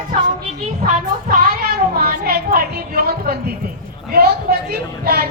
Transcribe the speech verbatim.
ਚਾਹੁੰਗੀ ਕਿ ਸਾਨੂੰ ਸਾਰਿਆਂ ਨੂੰ ਮਾਣ ਹੈ ਤੁਹਾਡੀ ਵਿਉਂਤਬੰਦੀ ਤੇ ਵਿਉਂਤਬੰਦੀ